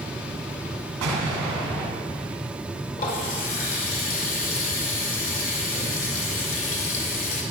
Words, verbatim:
(no speech)